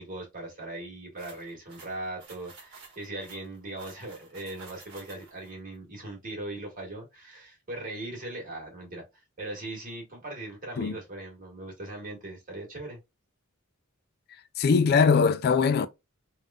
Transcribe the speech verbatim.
amigos, para estar ahí, para reírse un rato, que si alguien, digamos, eh, nada más que porque alguien hizo un tiro y lo falló, pues reírsele, ah, no mentira, pero sí, sí, compartir entre amigos, por ejemplo, me gusta ese ambiente, estaría chévere. Sí, claro, está bueno.